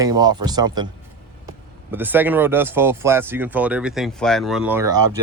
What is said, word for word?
came off or something. But the second row does fold flat, so you can fold everything flat and run longer objects.